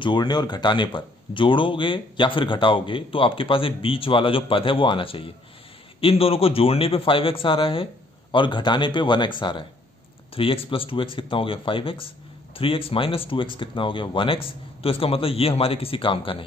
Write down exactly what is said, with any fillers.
जोड़ने और घटाने पर, जोड़ोगे या फिर घटाओगे तो आपके पास एक बीच वाला जो पद है वो आना चाहिए। इन दोनों को जोड़ने पे फाइव एक्स आ रहा है और घटाने पे वन एक्स आ रहा है। Three x plus two x कितना हो गया? Five x. Three x minus two x कितना हो गया? One x. तो इसका मतलब ये हमारे किसी काम का नहीं।